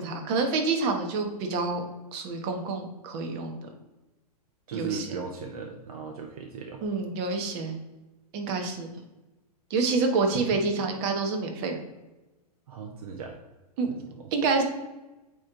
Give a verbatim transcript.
它，可能飞机场的就比较属于公共可以用的，就是不有一些，用钱的，然后就可以直接用。嗯，有一些应该是的，尤其是国际飞机场应该都是免费的，啊，真的假的？这是什嗯，么东西？应该